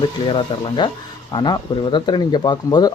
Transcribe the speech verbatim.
கிளியராக தரலங்க. ஆனால் ஒரு விதத்தில் நீங்கள் பார்க்கும்போது